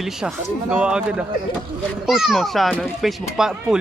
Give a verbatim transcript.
Bilis siya. Gawa agad ah. Post mo sa ano, Facebook pa, full.